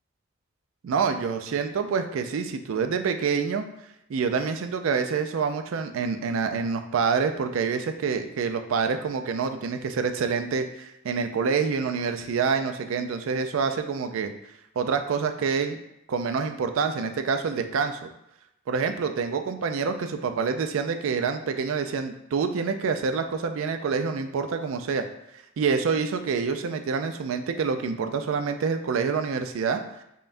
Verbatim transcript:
No, yo siento pues que sí, si tú desde pequeño, y yo también siento que a veces eso va mucho en, en, en, a- en los padres, porque hay veces que, que los padres como que no, tú tienes que ser excelente en el colegio, en la universidad y no sé qué, entonces eso hace como que otras cosas que con menos importancia, en este caso el descanso. Por ejemplo, tengo compañeros que sus papás les decían de que eran pequeños, les decían, tú tienes que hacer las cosas bien en el colegio, no importa cómo sea. Y eso hizo que ellos se metieran en su mente que lo que importa solamente es el colegio y la universidad